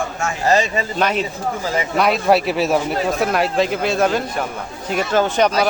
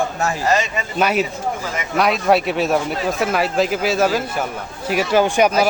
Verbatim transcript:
নাহিদ নাহিদ ভাইকে পেয়ে যাবেন, দেখতে পাচ্ছেন নাহিদ ভাইকে পেয়ে যাবেন ইনশাআল্লাহ। সেক্ষেত্রে অবশ্যই আপনারা